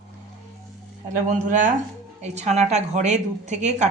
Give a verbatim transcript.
hello বন্ধুরা, এই ছানাটা ঘরে দুধ থেকে